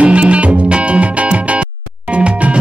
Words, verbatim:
(no speech)